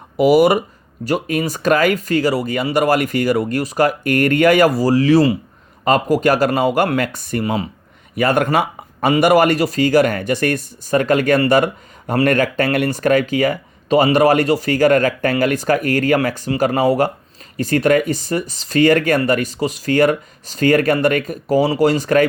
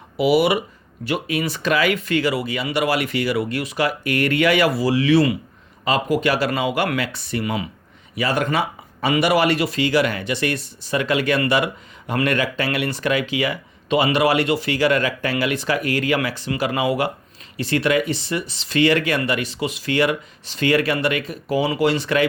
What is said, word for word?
और जो inscribe figure होगी, अंदर वाली फिगर होगी, उसका एरिया या वॉल्यूम आपको क्या करना होगा, मैक्सिमम। याद रखना, अंदर वाली जो फिगर है, जैसे इस सर्कल के अंदर हमने रेक्टेंगल इंस्क्राइब किया है, तो अंदर वाली जो फिगर है रेक्टेंगल, इसका एरिया मैक्सिमम करना होगा। इसी तरह इस स्फीयर के अंदर, इसको स्फीयर स्फीयर के अंदर एक कोन को इंस्क्राइब